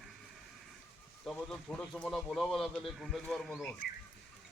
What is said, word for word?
त्याबद्दल थोडंसं मला बोलावं लागेल एक उमेदवार म्हणून.